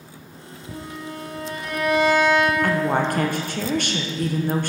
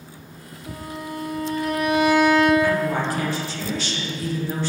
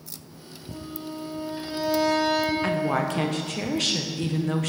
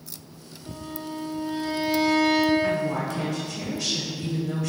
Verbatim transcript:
And why can't you cherish her, even though